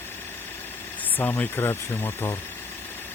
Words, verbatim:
Самий крепший мотор.